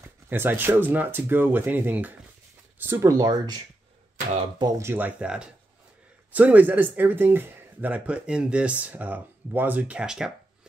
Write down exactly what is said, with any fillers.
And so I chose not to go with anything super large, uh, bulgy like that. So anyways, that is everything that I put in this uh, Wazoo cash cap.